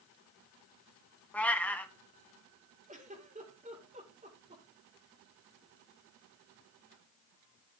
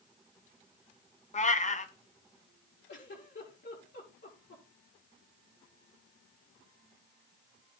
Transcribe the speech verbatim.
(no speech)